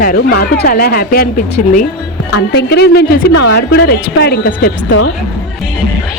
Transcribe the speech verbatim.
మాకు చాలా హ్యాపీ అనిపించింది. అంత ఎంకరేజ్మెంట్ చూసి మా వాడు కూడా రెచ్చిపోయాడు ఇంకా స్టెప్స్తో.